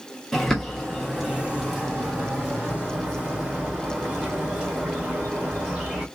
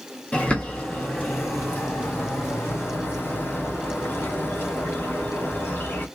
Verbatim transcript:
(no speech)